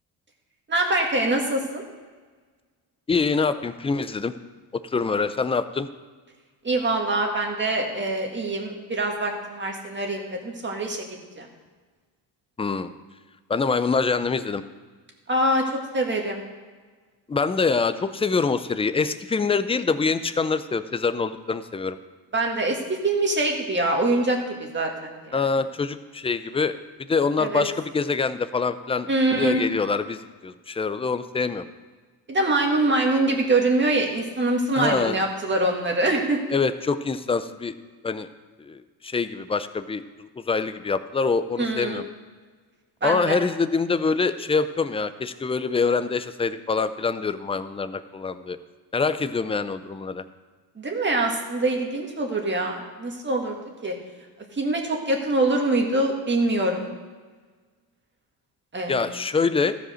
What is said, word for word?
Ne haber Kaya, nasılsın? İyi, ne yapayım? Film izledim. Oturuyorum öyle. Sen ne yaptın? İyi valla ben de e, iyiyim. Biraz vaktim var seni arayayım dedim. Sonra işe gideceğim. Hmm. Ben de Maymunlar Cehennemi izledim. Aa çok severim. Ben de ya çok seviyorum o seriyi. Eski filmleri değil de bu yeni çıkanları seviyorum. Sezar'ın olduklarını seviyorum. Ben de eski filmi şey gibi ya, oyuncak gibi zaten yani. Ha, çocuk şey gibi. Bir de onlar başka bir Evet. gezegende falan filan buraya Hmm. geliyorlar. Biz gidiyoruz. Bir şeyler oluyor. Onu sevmiyorum. Bir de maymun maymun gibi görünmüyor ya, insanımsı maymun Ha, yaptılar onları. evet çok insansız bir hani e, şey gibi başka bir uzaylı gibi yaptılar. O, onu sevmiyorum. Hmm. Ben Ama her de. izlediğimde böyle şey yapıyorum ya. Keşke böyle bir evrende yaşasaydık falan filan diyorum maymunların akıllandığı. Merak ediyorum yani o durumları. Değil mi? Aslında ilginç olur ya. Nasıl olurdu ki? Filme çok yakın olur muydu bilmiyorum. Ya Ee, şöyle